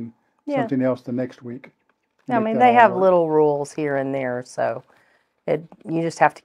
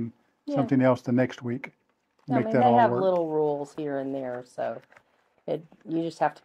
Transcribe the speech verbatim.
yeah. something else the next week. I mean, they have right. little rules here and there, so it, you just have to